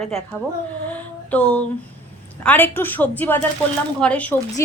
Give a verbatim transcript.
দেখাবো। তো আর একটু সবজি বাজার করলাম, ঘরে সবজি